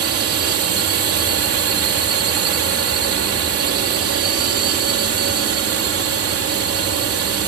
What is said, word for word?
(no speech)